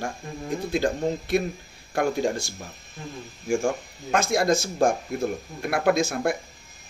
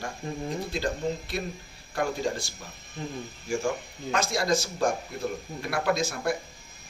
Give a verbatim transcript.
Nah, mm-hmm. itu tidak mungkin kalau tidak ada sebab, mm-hmm. gitu. Yeah. Pasti ada sebab, gitu loh. Mm-hmm. Kenapa dia sampai